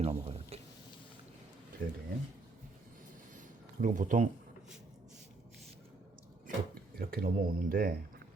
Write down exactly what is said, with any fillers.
넘어가요. 이렇게 되게. 그리고 보통 이렇게 넘어오는데